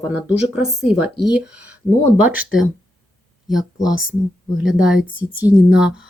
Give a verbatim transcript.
Вона дуже красива. І, ну, от бачите, як класно виглядають ці тіні на